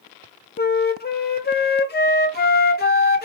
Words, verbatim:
(no speech)